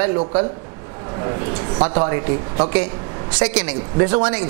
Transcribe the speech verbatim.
local authority. Okay, second, this is one example.